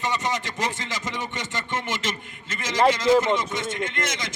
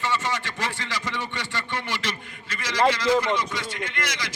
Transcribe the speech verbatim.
Light game or